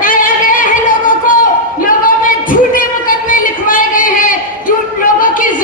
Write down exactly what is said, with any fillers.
बताया गया है लोगों को, लोगों में झूठे मुकदमे लिखवाए गए हैं, जो लोगों की